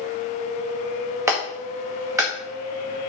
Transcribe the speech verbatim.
(no speech)